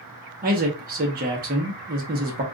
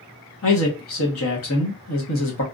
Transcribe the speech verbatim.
Isaac, said Jackson, as Missus Bar